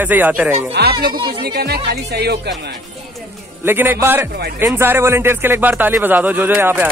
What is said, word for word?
ऐसे ही आते रहेंगे। आप लोग को कुछ नहीं करना है, खाली सहयोग करना है। लेकिन एक बार इन सारे वॉलंटियर्स के लिए एक बार ताली बजा दो जो जो यहाँ पे आए।